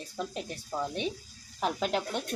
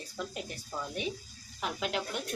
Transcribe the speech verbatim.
వేసుకొని పెట్టేసుకోవాలి. కలిపేటప్పుడు